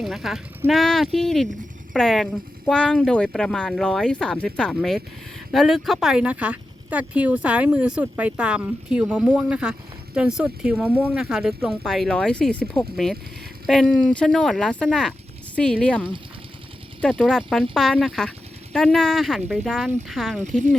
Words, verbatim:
นะคะหน้าที่ดินแปลงกว้างโดยประมาณหนึ่งร้อยสามสิบสามเมตรและลึกเข้าไปนะคะจากทิวซ้ายมือสุดไปตามทิวมะม่วงนะคะจนสุดทิวมะม่วงนะคะลึกลงไปหนึ่งร้อยสี่สิบหกเมตรเป็นโฉนดลักษณะสี่เหลี่ยมจัตุรัสปันๆนะคะด้านหน้าหันไปด้านทางทิศเหนือ